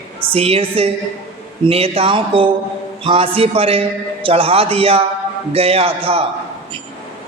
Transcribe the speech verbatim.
शीर्ष नेताओं को फांसी पर चढ़ा दिया गया था।